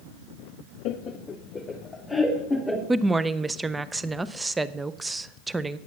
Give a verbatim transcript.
Good morning, Mister Maxenough, said Noakes, turning